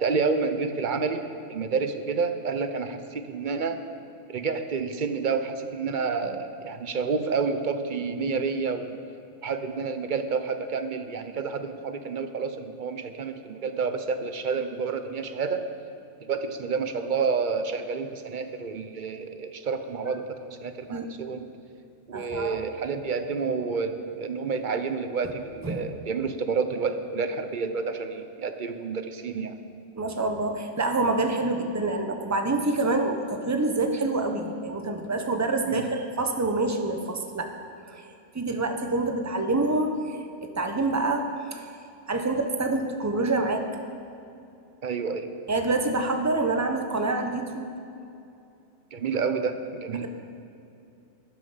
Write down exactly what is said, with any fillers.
قال لي اول ما نزلت العملي المدارس وكده، قال لك انا حسيت ان انا رجعت السن ده، وحسيت ان انا يعني شغوف قوي وطاقتي مية مية، وحابب ان انا المجال ده وحابب اكمل. يعني كذا حد من صحابي كان ناوي خلاص ان هو مش هيكمل في المجال ده وبس ياخد الشهاده لمجرد ان هي شهاده. دلوقتي بسم الله ما شاء الله شغالين في سناتر، واللي اشتركوا مع بعض وفتحوا سناتر مع نفسهم، وحاليا بيقدموا ان هم يتعينوا دلوقتي، بيعملوا اختبارات دلوقتي في الكليه الحربيه دلوقتي عشان يقدموا مدرسين يعني. ما شاء الله. لا هو مجال حلو جدا لعلمك، وبعدين في كمان تطوير للذات حلو قوي. يعني انت ما بتبقاش مدرس داخل فصل وماشي من الفصل، لا في دلوقتي انت بتعلمهم التعليم بقى، عارف انت بتستخدم التكنولوجيا معاك. ايوه ايوه. يعني دلوقتي بحضر ان انا اعمل قناه على اليوتيوب. جميل قوي ده، جميل.